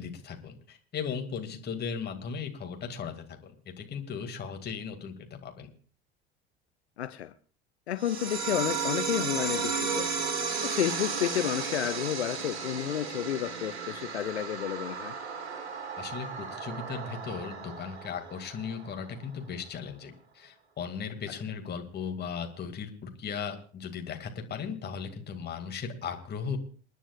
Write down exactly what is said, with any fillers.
দিতে থাকুন এবং পরিচিতদের মাধ্যমে এই খবরটা ছড়াতে থাকুন। এতে কিন্তু সহজেই নতুন ক্রেতা পাবেন। আচ্ছা। এখন তো দেখি অনেক অনেকেই অনলাইনে বিক্রি করছে। তো ফেসবুক পেজে মানুষের আগ্রহ বাড়াতে কোন ধরনের ছবি বা পোস্ট বেশি কাজে লাগে বলে মনে হয়? আসলে প্রতিযোগিতার ভেতর দোকানকে আকর্ষণীয় করাটা কিন্তু বেশ চ্যালেঞ্জিং। পণ্যের আচ্ছা। পেছনের গল্প বা তৈরির প্রক্রিয়া যদি দেখাতে পারেন তাহলে কিন্তু মানুষের আগ্রহ